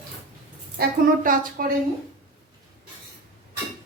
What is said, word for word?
এখনো টাচ করেনি।